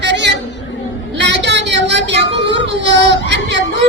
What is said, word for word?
Là do nhiều việc của muốn của anh việc